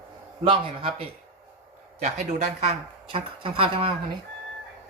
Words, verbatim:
ร่องเห็นไหมครับนี่อยากให้ดูด้านข้างช่างช่างภาพช่างภาพทางนี้